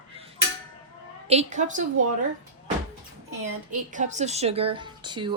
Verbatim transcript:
eight cups of water and eight cups of sugar to